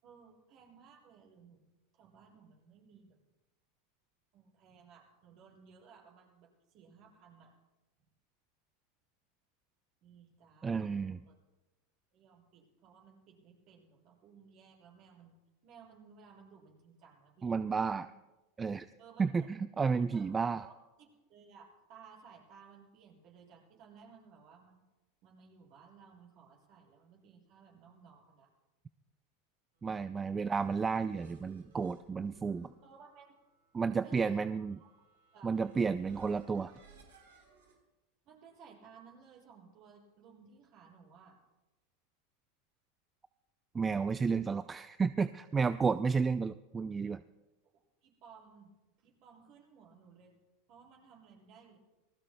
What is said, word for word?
เออแพงมากเลยหรือหนูแถวบ้านหนูมันไม่มีแบบเออแพงอ่ะหนูโดนเยอะอ่ะประมาณแบบสี่ห้าพันอ่ะมีจ้าเออไม่ยอมปิดเพราะว่ามันปิดไม่เป็นหนูต้องอุ้มแยกแล้วแมวมันแมวมันเวลามันดุมันจริงจังนะพี่มันบ้าเออ เออมันเหมือน มันเป็นมันเหมือนมันผีบ้าโรคจิตเลยอะตาสายตามันเปลี่ยนไปเลยจากที่ตอนแรกมันแบบว่ามันมันมาอยู่บ้านเรามันขออาศัยแล้วมันก็กินข้าวแบบน้องๆอะนะไม่ไม่เวลามันล่าเหยื่อหรือมันโกรธมันฟูอะเออมันเป็นมันจะมันเป็นเปลี่ยนเป็นแบบมันจะเปลี่ยนเป็นคนละตัวมันเป็นสายตานั้นเลยสองตัวลุมที่ขาหนูอะแมวไม่ใช่เรื่องตลกแมวโกรธไม่ใช่เรื่องตลกพูดงี้ดีกว่าพี่ปอมพี่ปอมขึ้นหัวหนูเลยเพราะว่ามันทำอะไรไม่ได้